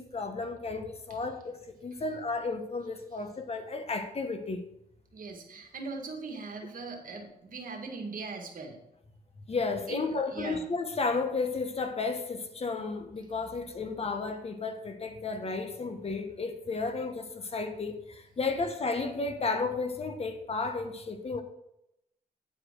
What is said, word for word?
Problem can be solved if citizens are informed, responsible, and activity. Yes, and also we have uh, uh, we have in India as well. Yes, in In yeah, conclusion, democracy is the best system because it's empowered people, protect their rights, and build a fair and just society. Let us celebrate democracy and take part in shaping